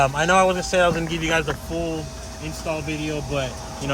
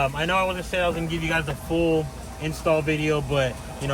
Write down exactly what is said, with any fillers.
Um, I know I wasn't saying I was gonna give you guys a full install video, but you know,